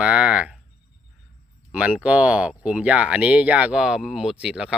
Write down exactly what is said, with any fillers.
มามันก็คุมหญ้าอันนี้หญ้าก็หมดสิทธิ์แล้วครับ